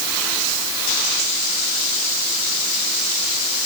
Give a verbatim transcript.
(no speech)